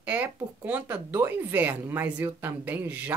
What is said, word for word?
é por conta do inverno, mas eu também já